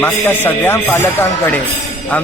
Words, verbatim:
मागच्या सगळ्या पालकांकडे